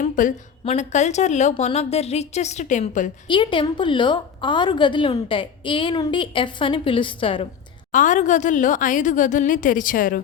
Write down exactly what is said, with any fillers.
Temple మన కల్చర్లో one of the richest temple. ఈ టెంపుల్లో ఆరు గదులు ఉంటాయి. ఏ నుండి ఎఫ్ అని పిలుస్తారు. ఆరు గదుల్లో ఐదు గదుల్ని తెరిచారు.